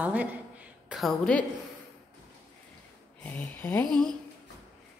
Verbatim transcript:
Solid, coated. Hey, hey.